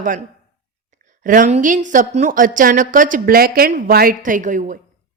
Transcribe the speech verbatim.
રંગીન સપનું અચાનક જ બ્લેક એન્ડ વ્હાઇટ થઈ ગયું હોય.